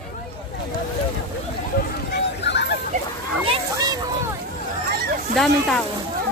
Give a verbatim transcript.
Daming tao.